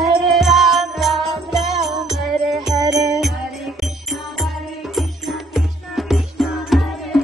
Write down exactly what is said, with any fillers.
Hare Ram, Ram Ram, Hare Hare.